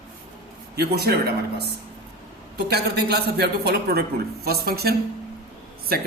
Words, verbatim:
ये क्वेश्चन है बेटा हमारे पास। तो क्या करते हैं class, we have to follow product rule. First function